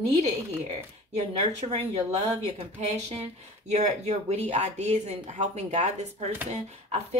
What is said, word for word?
needed here. Your nurturing, your love, your compassion, your, your witty ideas and helping guide this person. I feel